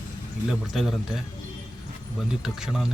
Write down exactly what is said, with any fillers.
ಇಲ್ಲೇ ಬರ್ತಾಯಿದ್ದಾರಂತೆ. ಬಂದಿದ್ದ ತಕ್ಷಣ